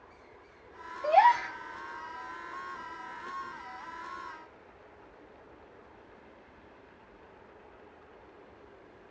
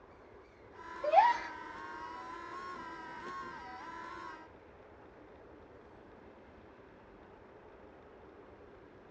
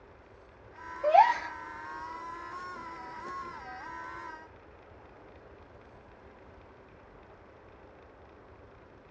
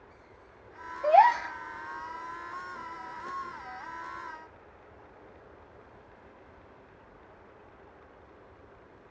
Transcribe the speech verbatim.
Yeah.